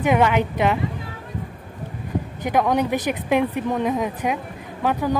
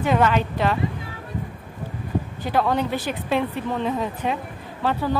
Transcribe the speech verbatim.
যে রাইডটা সেটা অনেক বেশি এক্সপেন্সিভ মনে হয়েছে, মাত্র